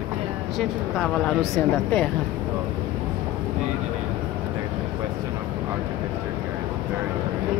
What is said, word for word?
A gente não estava lá no centro da Terra?